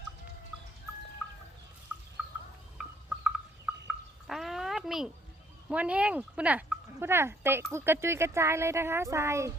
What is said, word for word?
ป๊าดมิ่งมวนแห้งคุณน่ะคุณน่ะเตะกุกระจุยกระจายเลยนะคะทราย